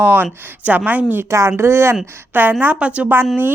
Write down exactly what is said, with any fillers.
จะไม่มีการเลื่อนแต่ณปัจจุบันนี้